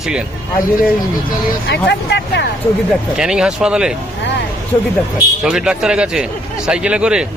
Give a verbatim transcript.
ছিলেন ক্যানিং হাসপাতালে চৌকির ডাক্তার চৌকির ডাক্তারের কাছে সাইকেলে করে